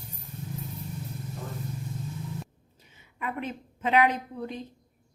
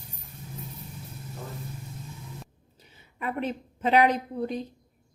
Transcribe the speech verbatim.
આપણી ફરાળી પૂરી